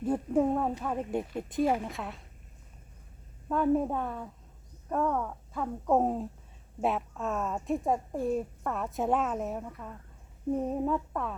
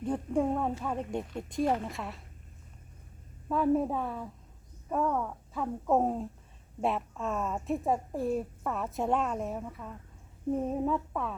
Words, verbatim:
หยุดหนึ่งวันพาเด็กๆไปเที่ยวนะคะบ้านเมดาก็ทำกรงแบบที่จะตีฝาเชล่าแล้วนะคะมีหน้าต่าง